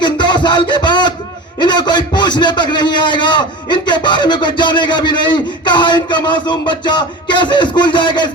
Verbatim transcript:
लेकिन दो साल के बाद इन्हें कोई पूछने तक नहीं आएगा, इनके बारे में कोई जानेगा भी नहीं। कहा इनका मासूम बच्चा कैसे स्कूल जाएगा।